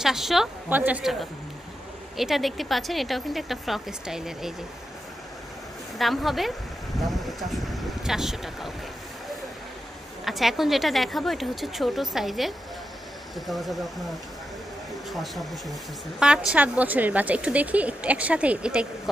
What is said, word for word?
চারশো পঞ্চাশ টাকা। এটা দেখতে পাচ্ছেন, এটাও কিন্তু একটা ফ্রক স্টাইলের। এই যে দাম হবে চারশো টাকা। ওকে, আচ্ছা এখন যেটা দেখাবো এটা হচ্ছে ছোট সাইজের, পাঁচ সাত বছরের বাচ্চা। একটু দেখি একসাথে এটা